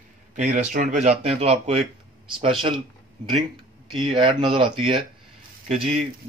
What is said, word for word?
कहीं रेस्टोरेंट पे जाते हैं तो आपको एक स्पेशल ड्रिंक की ऐड नजर आती है कि जी